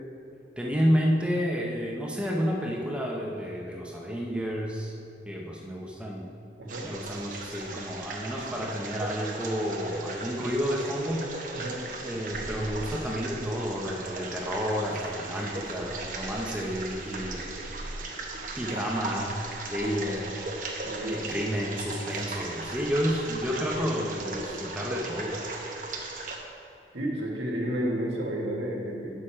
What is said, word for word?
Tenía en mente, eh, no sé, alguna película de de de los Avengers, que, pues, me gustan me Okey. gustan mucho, así como al menos para tener algo algún ruido de fondo, Ujú. eh, pero me gusta también de todo, desde de terror hasta romántica romance y y drama, thriller, eh, crimen, suspenso. Sí, yo yo trato de disfrutar de todo. Sí, pues, es que hay una inmensa variedad de de